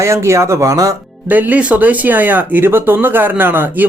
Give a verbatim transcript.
മയങ്ക് യാദവ് ആണ്. ഡൽഹി സ്വദേശിയായ ഇരുപത്തൊന്നുകാരനാണ് ഈ